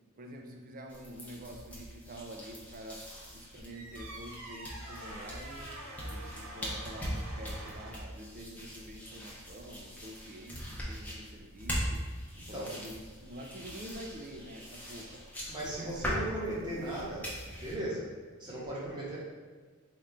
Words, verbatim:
Por exemplo, se eu fizer um negócio digital ali, o cara também ter dois peixes pulmonados, depois de receber informação, depois de serviço, não é que ninguém vai ler, né? Mas se você não prometer nada, beleza, você não pode prometer